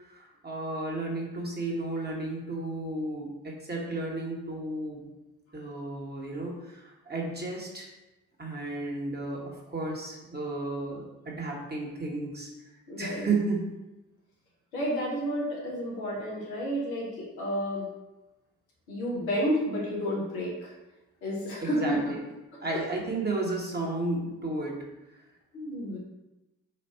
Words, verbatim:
uh, learning to say no, learning to accept, learning to uh, you know adjust, and uh, of course uh, adapting things. Right. Right, that is what is important, right? Like, um you bend but you don't break is Exactly. I, I think there was a song to it.